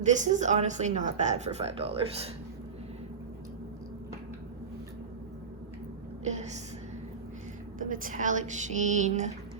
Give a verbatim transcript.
This is honestly not bad for five dollars. Yes, the metallic sheen.